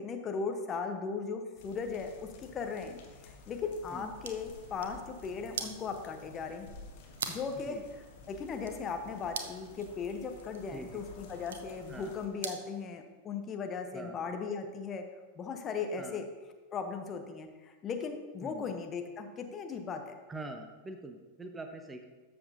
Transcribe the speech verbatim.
इतने करोड़ साल दूर जो सूरज है उसकी कर रहे हैं, लेकिन आपके पास जो पेड़ हैं उनको आप काटे जा रहे हैं। जो कि देखिए ना, जैसे आपने बात की कि पेड़ जब कट जाएं तो उसकी वजह से भूकंप भी आते हैं, उनकी वजह से बाढ़ भी आती है, बहुत सारे ऐसे प्रॉब्लम्स होती हैं, लेकिन वो कोई नहीं देखता। कितनी अजीब बात है। हाँ, बिल्कुल, बिल्कुल आपने सही कहा।